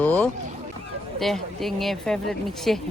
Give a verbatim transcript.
네, tingin favorite mix eh.